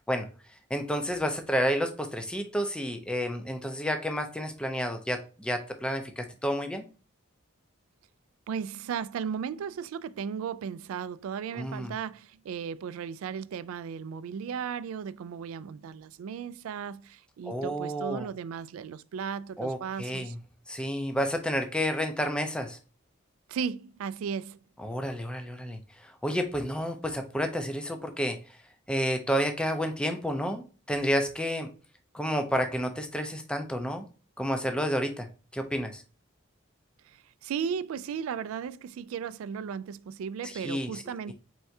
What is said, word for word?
Bueno, entonces vas a traer ahí los postrecitos y, em, entonces, ¿ya qué más tienes planeado? ¿Ya ya te planificaste todo muy bien? Pues, hasta el momento eso es lo que tengo pensado. Todavía me Mm, falta, eh, pues, revisar el tema del mobiliario, de cómo voy a montar las mesas y to pues, todo lo oh, demás, le los platos, los vasos. okey. Sí, vas a tener que rentar mesas. Sí, así es. Órale, órale, órale. Oye, pues no, pues apúrate a hacer eso porque, eh, todavía queda buen tiempo, ¿no? Tendrías que, como para que no te estreses tanto, ¿no? Como hacerlo desde ahorita, ¿qué opinas? Sí, pues sí, la verdad es que sí quiero hacerlo lo antes posible, pero Sí, sí, justamente sí.